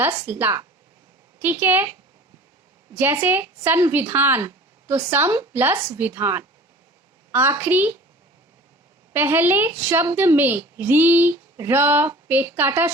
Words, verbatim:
दस लाख, ठीक है। जैसे संविधान तो सम प्लस विधान। आखिरी पहले शब्द में री र पे काटा